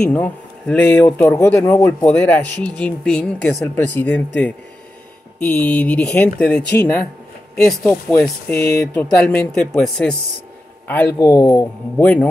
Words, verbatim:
¿no? Le otorgó de nuevo el poder a Xi Jinping, que es el presidente y dirigente de China. Esto pues eh, totalmente pues es algo bueno.